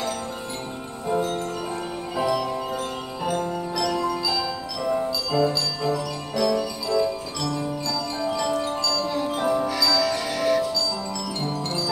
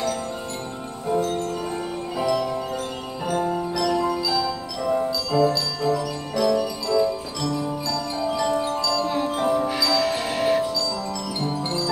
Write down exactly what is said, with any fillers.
(no speech)